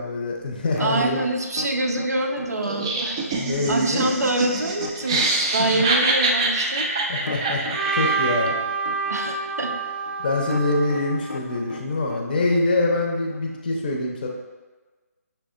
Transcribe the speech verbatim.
Aynen, hiçbir şey gözüm görmedi o an. Akşam da aradım, gittim. Daha yemeği yememiştim. Çok ya. Ben seni yemeği yemiştir diye düşündüm ama neydi, hemen bir bitki söyleyeyim sana.